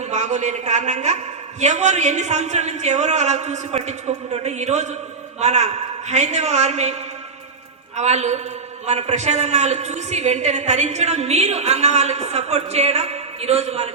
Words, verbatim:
బాగోలేని కారణంగా ఎవరు ఎన్ని సంవత్సరాల నుంచి ఎవరో అలా చూసి పట్టించుకోకుండా ఈరోజు మన హైందవ ఆర్మీ వాళ్ళు మన ప్రసాద్ అన్న వాళ్ళు చూసి వెంటనే తరించడం, మీరు అన్న వాళ్ళకి సపోర్ట్ చేయడం ఈరోజు మన